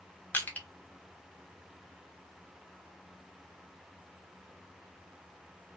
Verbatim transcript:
(no speech)